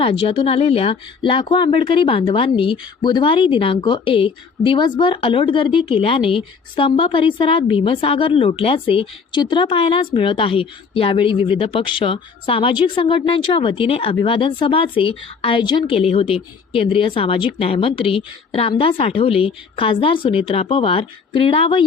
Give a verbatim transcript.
राज्यातून आलेल्या लाखो आंबेडकरी बांधवांनी बुधवारी दिनांक एक दिवसभर अलोट गर्दी केल्याने स्तंभ परिसरात भीमसागर लोटल्याचे चित्र पाहायला मिळत आहे। यावेळी विविध पक्ष सामाजिक संघटनांच्या वतीने अभिवादन सभाचे आयोजन केले होते। केंद्रीय सामाजिक न्याय मंत्री रामदास आठवले, खासदार सुनेत्रा पवार, क्रीडा व